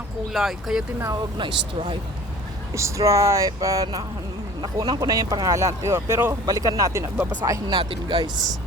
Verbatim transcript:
kulay, kaya tinawag na stripe. Stripe, uh, na, nakunan ko na yung pangalan. Pero, pero balikan natin at babasahin natin guys.